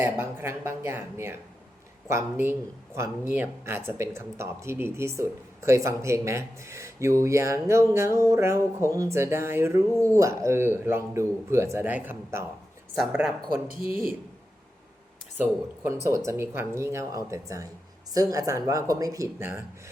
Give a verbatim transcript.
แต่บางครั้งบางอย่างเนี่ยความนิ่งความเงียบอาจจะเป็นคำตอบที่ดีที่สุดเคยฟังเพลงไหมอยู่อย่างเงาเงาเราคงจะได้รู้อ่ะเออลองดูเผื่อจะได้คำตอบสำหรับคนที่โสดคนโสดจะมีความงี่เง่าเอาแต่ใจซึ่งอาจารย์ว่าก็ไม่ผิดนะ